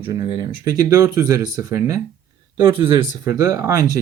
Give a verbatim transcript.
veriyormuş. Peki dört üzeri sıfır ne? dört üzeri sıfır da aynı şekilde